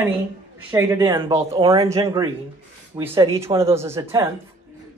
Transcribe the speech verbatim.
shaded in both orange and green. We said each one of those is a tenth.